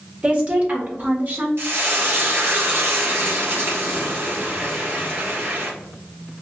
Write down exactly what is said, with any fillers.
They stayed out upon the shun